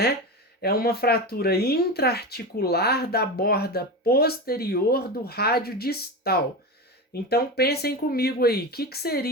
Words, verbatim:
né? É uma fratura intraarticular da borda posterior do rádio distal. Então, pensem comigo aí, o que, que seria